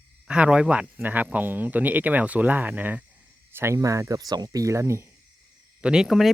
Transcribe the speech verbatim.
ห้าร้อยวัตต์นะครับของตัวนี้ เอ็กซ์ เอ็ม แอล Solar นะใช้มาเกือบสองปีแล้วนี่ตัวนี้ก็ไม่ได้